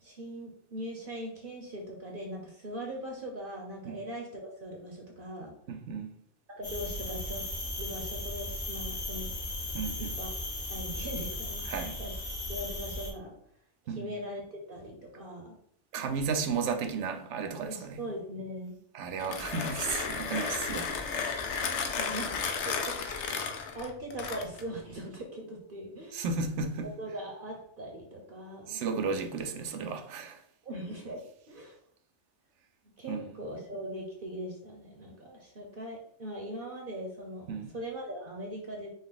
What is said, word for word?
新入社員研修とかで、なんか座る場所が、なんか偉い人が座る場所とか、なんかうんうん。上司とか座る場所と、なんかその、うんうん。まあ、何て言うんですかね、はい。座る場所がうん。決められてたりとか、上座下座的なあれとかですかね。そうですね。あれはわかります。わかりますすごい。相手だから座ったんだけどっていうことがあったりとか、すごくロジックですね、それは。うん。結構衝撃的でしたね。なんか社会、まあ、今までその、うん。それまではアメリカで